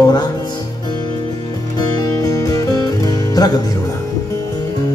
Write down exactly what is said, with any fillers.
Ora, traga di